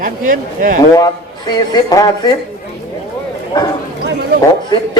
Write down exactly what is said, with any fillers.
หมวกสี่สิบห้าสิบหกสิบ